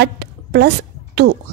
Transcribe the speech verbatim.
at plus two.